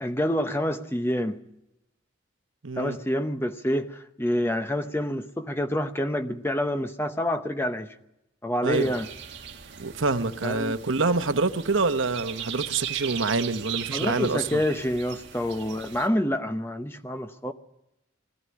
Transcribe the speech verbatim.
الجدول خمس ايام خمس امم ايام بس ايه، يعني خمس ايام من الصبح كده تروح كانك بتبيع لبن من الساعه سبعة وترجع العشاء. طب على ايه ايوه يعني؟ فاهمك. آه، فاهم. كلها محاضرات وكده ولا محاضرات وسكاشن ومعامل ولا مفيش محاضرات معامل اصلا؟ وسكاشن يا اسطى ومعامل، لا انا ما عنديش معامل خالص.